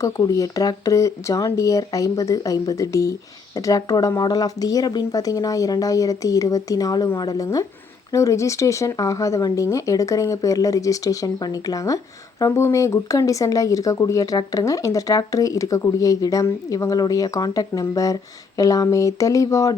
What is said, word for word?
இருக்கக்கூடிய tractor John dear ஐம்பது ஐம்பது டி. இந்த டிராக்டரோட மாடல் ஆஃப் தி இயர் அப்படின்னு பார்த்தீங்கன்னா இரண்டாயிரத்தி இருபத்தி நாலு மாடலுங்க. இன்னும் ரிஜிஸ்ட்ரேஷன் ஆகாத வண்டிங்க, எடுக்கிறவங்க பேரில் ரிஜிஸ்ட்ரேஷன் பண்ணிக்கலாங்க. ரொம்பவுமே குட் கண்டிஷனில் இருக்கக்கூடிய டிராக்டருங்க. இந்த டிராக்டர் இருக்கக்கூடிய இடம், இவங்களுடைய கான்டாக்ட் நம்பர் எல்லாமே தெளிவாக